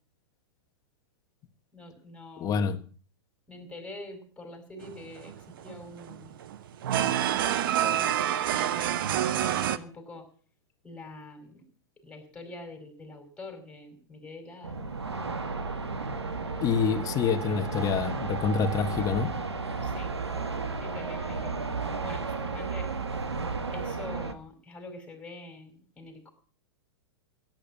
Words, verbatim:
No, no, Bueno, me enteré por la serie que existía un, un juego que contaba también un poco la, la historia del, del autor, que me quedé helada. y sí, tiene una historia recontra trágica, ¿no? Sí, sí, terrible. Que, bueno, justamente eso es algo que se ve en el,